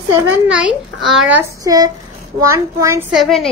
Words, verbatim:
seven nine আর আসছে one point seven